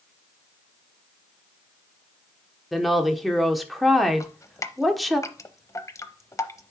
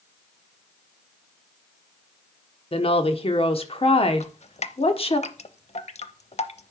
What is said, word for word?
Then all the heroes cried, "What shall